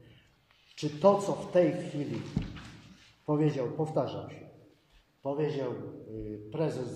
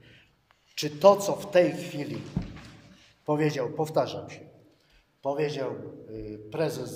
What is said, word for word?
Czy to, co w tej chwili powiedział, powtarzam się, powiedział prezes